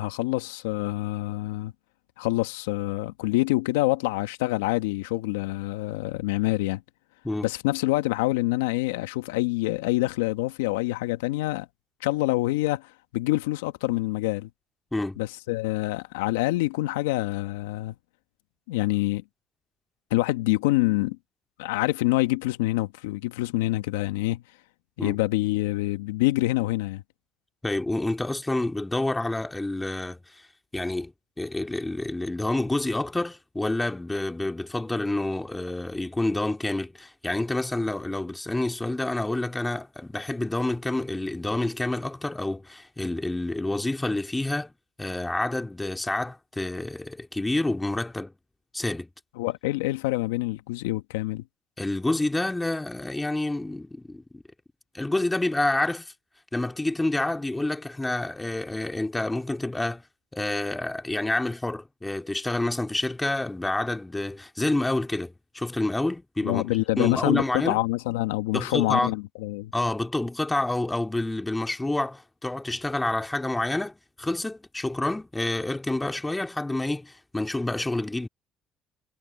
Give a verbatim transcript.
هخلص آه، هخلص آه، كليتي وكده واطلع اشتغل عادي شغل آه، معماري يعني. مم. بس في نفس الوقت بحاول ان انا ايه اشوف اي اي دخل اضافي او اي حاجة تانية ان شاء الله لو هي بتجيب الفلوس اكتر من المجال. مم. بس آه، على الاقل يكون حاجة آه، يعني الواحد يكون عارف ان هو يجيب فلوس من هنا ويجيب فلوس من هنا كده يعني ايه، مم. يبقى بي بي- بيجري هنا وهنا يعني. طيب، و- وانت اصلا بتدور على ال يعني ال- ال- ال- الدوام الجزئي اكتر، ولا ب- ب- بتفضل انه آه، يكون دوام كامل؟ يعني انت مثلا لو لو بتسألني السؤال ده، انا اقول لك انا بحب الدوام الكامل، الدوام الكامل اكتر، او ال ال الوظيفة اللي فيها آه، عدد ساعات آه، كبير وبمرتب ثابت. هو ايه ال- ايه الفرق ما بين الجزئي والكامل؟ الجزء ده لا يعني، الجزء ده بيبقى عارف لما بتيجي تمضي عقد يقول لك احنا اه، اه، انت ممكن تبقى اه، يعني عامل حر، اه، تشتغل مثلا في شركة بعدد اه، زي المقاول كده. شفت المقاول بيبقى اه بال... ب- مثلا مقاولة معينة بالقطعة مثلا او بمشروع بالقطعة. معين مثلا. اه بالط- بقطعة او او بال- بالمشروع، تقعد تشتغل على حاجة معينة، خلصت شكرا، اه، اركن بقى شوية لحد ما ايه، ما نشوف بقى شغل جديد.